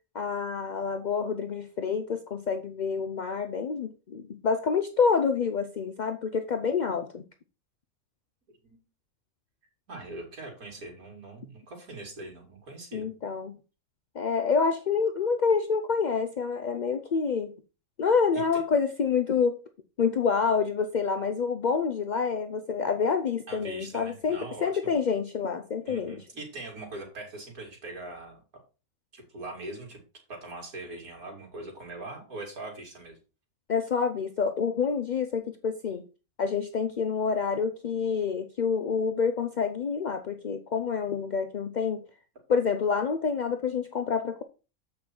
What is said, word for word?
A Lagoa Rodrigo de Freitas consegue ver o mar bem, basicamente todo o rio, assim, sabe? Porque fica bem alto. Ah, eu quero conhecer. Não, não, nunca fui nesse daí, não. Não conhecia. Então, é, eu acho que nem- muita gente não conhece, é, é meio que. Não é, não E é uma te- coisa assim muito, muito uau de você ir lá, mas o bom de lá é você ver a a vista mesmo, vista, sabe? né? Sempre, Não, sempre ótimo. tem gente lá, sempre tem Uhum. gente. E tem alguma coisa perto assim pra gente pegar, tipo, lá mesmo, tipo, pra tomar uma cervejinha lá, alguma coisa comer lá? Ou é só a vista mesmo? É só a vista. O ruim disso é que, tipo assim, a gente tem que ir num horário que, que o, o Uber consegue ir lá, porque como é um lugar que não tem, por exemplo, lá não tem nada pra gente comprar pra comer.